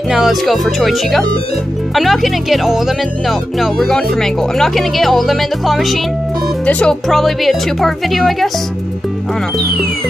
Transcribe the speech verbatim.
Now let's go for Toy Chica. I'm not gonna get all of them in, no, no, we're going for Mangle. I'm not gonna get all of them in the claw machine. This will probably be a two-part video, I guess. I don't know.